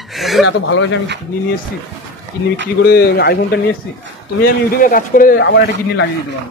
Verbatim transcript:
এত ভালোবাসে আমি কিডনি নিয়ে এসেছি, কিডনি বিক্রি করে আইফোনটা নিয়ে এসেছি, তুমি আমি ইউটিউবে কাজ করে আবার একটা কিডনি লাগিয়ে দিতে পারো।